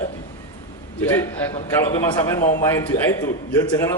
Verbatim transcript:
Jadi ya, kalau memang sampai mau main di itu, ya jangan